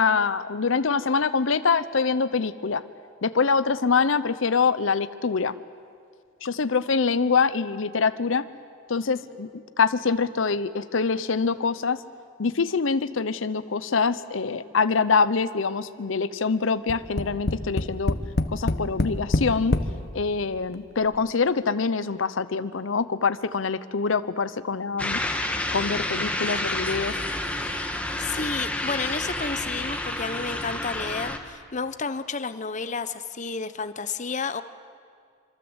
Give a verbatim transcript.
durante una semana completa estoy viendo película. Después la otra semana prefiero la lectura. Yo soy profe en lengua y literatura, entonces casi siempre estoy, estoy leyendo cosas. Difícilmente estoy leyendo cosas eh, agradables, digamos, de elección propia. Generalmente estoy leyendo cosas por obligación, eh, pero considero que también es un pasatiempo, ¿no? Ocuparse con la lectura, ocuparse con, la, con ver películas, ver videos. Sí, bueno, en eso coincidimos porque a mí me encanta leer. Me gustan mucho las novelas así de fantasía o